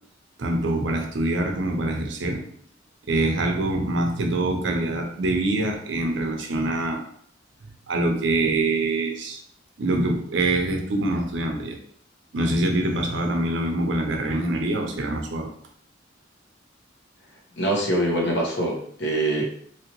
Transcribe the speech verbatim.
tanto para estudiar como para ejercer. Es algo más que todo calidad de vida en relación a, a lo que es lo que eres tú como estudiante ya. No sé si a ti te pasaba también lo mismo con la carrera de ingeniería o si era más suave. No, sí, igual me pasó. Eh,